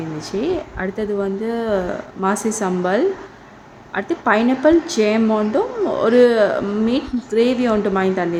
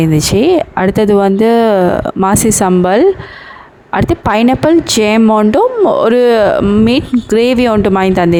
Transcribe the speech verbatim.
இருந்துச்சு. அடுத்தது வந்து மாசி சம்பல், அடுத்து பைனாப்பிள் ஜேம் ஒன்றும் ஒரு மீட் கிரேவி ஒன்றுமாய் தந்து